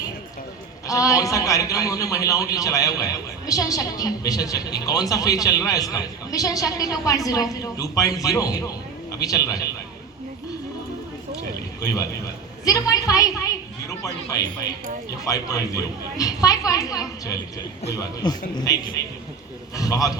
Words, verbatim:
कौन सा कार्यक्रम उन्होंने महिलाओं के लिए चलाया हुआ है? मिशन शक्ति। मिशन शक्ति कौन सा फेज चल रहा है इसका? मिशन शक्ति two point zero. Two point zero अभी चल रहा है। चलिए कोई बात नहीं। Zero point five. Zero point five ये five point zero. Five point zero. चलिए चलिए कोई बात नहीं। थैंक यू बहुत